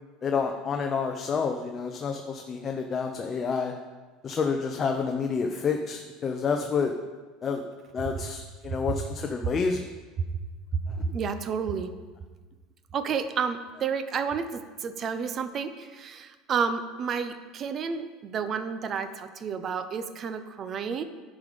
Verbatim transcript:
it on, on it on ourselves. You know, it's not supposed to be handed down to A I to sort of just have an immediate fix because that's what that, that's you know what's considered lazy. Yeah, totally. Okay, um, Derek, I wanted to, to tell you something. Um, my kitten, the one that I talked to you about, is kind of crying.